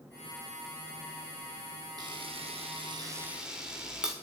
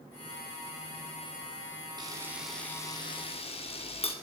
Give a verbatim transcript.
(no speech)